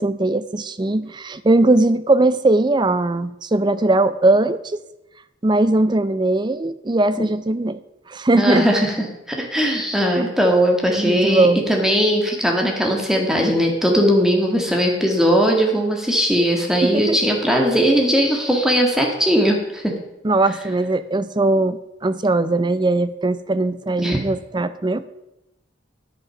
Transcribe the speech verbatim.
tentei assistir. Eu, inclusive, comecei a Sobrenatural antes, mas não terminei, e essa eu já terminei. Ah, ah, então, é Muito porque. E bom. também ficava naquela ansiedade, né? Todo domingo vai ser um episódio, vamos assistir. Esse aí eu tinha prazer de acompanhar certinho. Nossa, mas eu eu sou ansiosa, né? E aí eu fico esperando sair o resultado, meu.